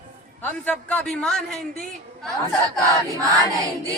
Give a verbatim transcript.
हम सबका अभिमान है हिंदी, हम सबका अभिमान है हिंदी।